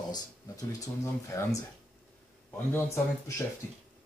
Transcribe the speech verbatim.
raus, natürlich zu unserem Fernseher. Wollen wir uns damit beschäftigen?